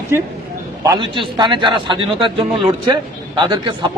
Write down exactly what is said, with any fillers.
বালুচিস্তানে যারা স্বাধীনতার জন্য লড়ছে তাদেরকে